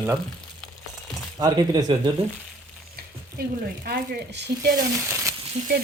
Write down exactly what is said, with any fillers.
লাভ আর কি কিনেছো যদি এগুলোই আর শীতের শীতের